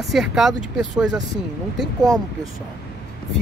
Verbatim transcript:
cercado de pessoas assim. Não tem como, pessoal.